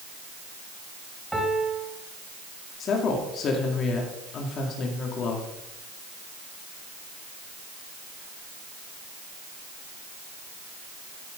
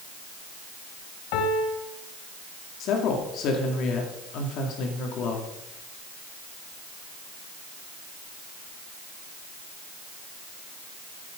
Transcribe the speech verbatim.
"Several," said Henriette, unfastening her glove.